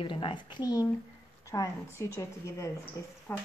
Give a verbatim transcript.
Give it a nice clean. Try and suture it together as best as possible.